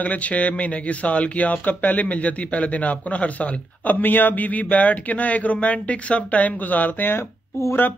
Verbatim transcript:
अगले छह महीने की, साल की आपका पहले मिल जाती है, पहले दिन आपको ना हर साल। अब मियाँ बीवी बैठ के ना एक रोमांटिक सब टाइम गुजारते हैं, पूरा